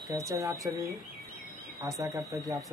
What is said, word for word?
कैसे हैं आप सभी? आशा करते हैं कि आप